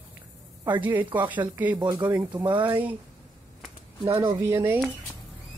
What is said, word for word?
R G eight coaxial cable going to my Nano V N A